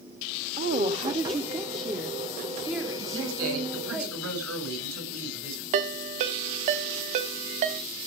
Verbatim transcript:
Oh, how did you get here? Here. Next day, the principal rose early and took leave of his